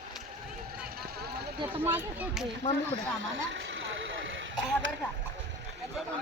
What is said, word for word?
Mummy कुठे कामाला?